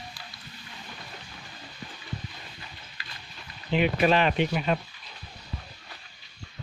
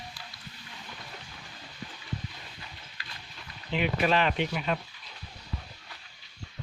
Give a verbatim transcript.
นี่คือกะลาพริกนะครับ